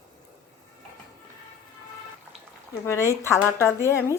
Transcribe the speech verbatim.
এবারে এই থালাটা দিয়ে আমি